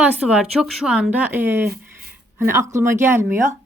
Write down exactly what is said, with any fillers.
var çok şu anda e, hani aklıma gelmiyor.